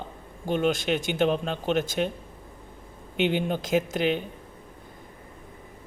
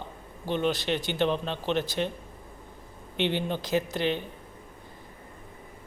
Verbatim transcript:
গুলো সে চিন্তাভাবনা করেছে। বিভিন্ন ক্ষেত্রে